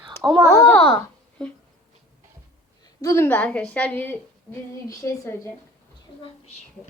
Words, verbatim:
Ama arada... Durun be arkadaşlar, bir, bir, bir şey söyleyeceğim. Bir şey.